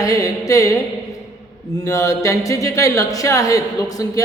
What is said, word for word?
आहे ते त्यांचे जे काही लक्ष्य आहेत लोकसंख्या